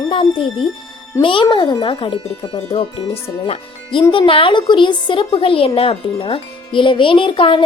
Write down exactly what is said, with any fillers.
ரெண்டாம் தேதி மே மாதம் தான் கடைபிடிக்கப்படுது அப்படின்னு சொல்லலாம். இந்த நாளுக்குரிய சிறப்புகள் என்ன அப்படின்னா, இளவேநீர் கால